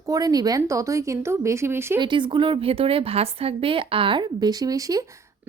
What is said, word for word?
করে নেবেন ততই কিন্তু বেশি বেশি পেটিসগুলোর ভেতরে ভাঁজ থাকবে আর বেশি বেশি